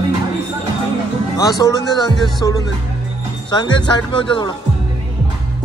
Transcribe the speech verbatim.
हाँ सोडून दे संकेत, सोडून दे संकेत, साइड में हो जा थोड़ा।